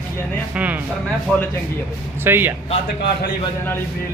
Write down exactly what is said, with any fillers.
ਜਾਂਦੇ ਆ ਪਰ ਮੈਂ ਫੁੱਲ ਚੰਗੀ ਆ ਬਈ। ਸਹੀ ਆ ਕੱਦ ਕਾਠ ਵਾਲੀ ਵਜਨ ਵਾਲੀ